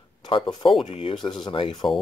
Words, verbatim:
type of fold you use. This is an A fold.